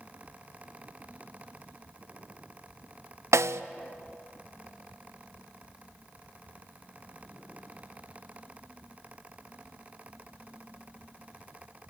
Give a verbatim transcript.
(no speech)